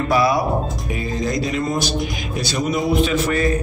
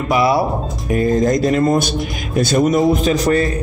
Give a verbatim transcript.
pagado. Eh, de ahí tenemos el segundo booster, fue